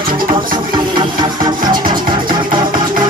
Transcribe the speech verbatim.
(no speech)